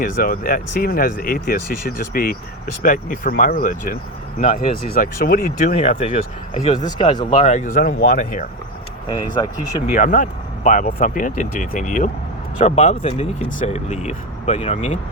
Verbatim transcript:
is though, that, see, even as an atheist, he should just be respect me for my religion, not his. He's like, so what are you doing here after? He goes, he goes, this guy's a liar. He goes, I don't want to hear. And he's like, you shouldn't be here. I'm not Bible thumping. I didn't do anything to you. Start Bible thing, then you can say leave. But you know what I mean?